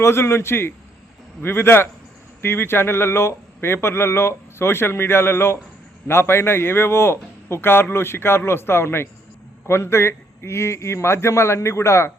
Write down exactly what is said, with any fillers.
రోజుల నుంచి వివిధ టీవీ ఛానళ్లలో, పేపర్లలో, సోషల్ మీడియాలలో నా పైన ఏవేవో పుకార్లు షికార్లు వస్తూ ఉన్నాయి. కొంత ఈ ఈ మాధ్యమాలన్నీ కూడా